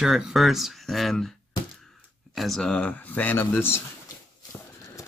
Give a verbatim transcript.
shirt first, and as a fan of this